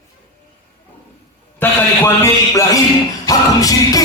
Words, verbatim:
Nataka nikwambie Ibrahimu hakumshiriki